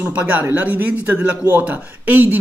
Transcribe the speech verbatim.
pagare la rivendita della quota e i dividendi